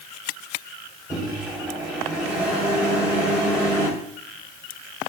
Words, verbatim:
(no speech)